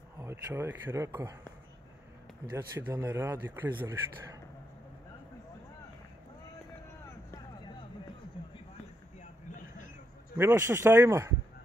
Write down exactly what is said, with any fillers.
Ovaj čovjek je rekao djeci da ne radi klizalište. Miloše, šta ima?